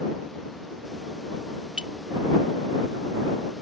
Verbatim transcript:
(no speech)